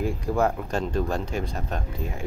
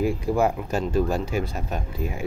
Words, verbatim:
Các bạn cần tư vấn thêm sản phẩm thì hãy